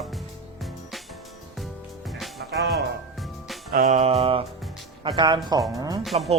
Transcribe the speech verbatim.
แล้วก็อาการของลำโพง